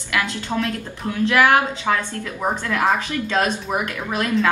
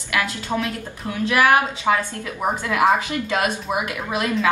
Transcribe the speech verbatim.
and she told me to get the Punjab, try to see if it works, and it actually does work. It really